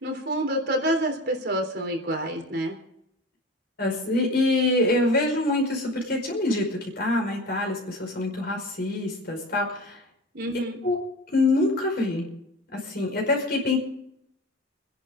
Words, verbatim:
No fundo, todas as pessoas são iguais, né. Assim, e eu vejo muito isso, porque tinham me dito que tá, na Itália as pessoas são muito racistas, tal. Uhum. Eu nunca vi, assim, eu até fiquei pen